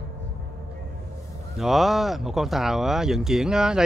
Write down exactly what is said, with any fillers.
Đó, một con tàu á, vận chuyển đó. Đây